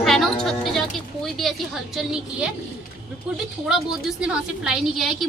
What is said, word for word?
है ना, उस छत पे जाके कोई भी ऐसी हलचल नहीं की है, बिल्कुल भी थोड़ा बहुत भी उसने वहां से फ्लाई नहीं किया है कि